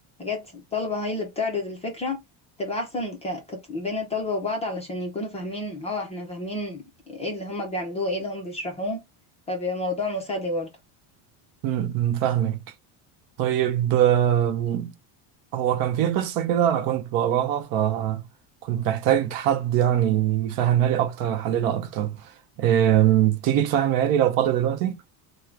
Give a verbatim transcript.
حاجات الطلبة هي اللي بتعرض الفكرة، تبقى أحسن ك... ك- بين الطلبة وبعض، علشان يكونوا فاهمين، اه احنا فاهمين ايه اللي هما بيعملوه، ايه اللي هما بيشرحوه، فبيبقى الموضوع مسلي برضه. م- م، فاهمك. طيب آم، هو كان في قصة كده أنا كنت بقراها، فكنت محتاج حد يعني يفهمها لي أكتر، أحللها أكتر. آم، تيجي تفهمها لي لو فاضي دلوقتي؟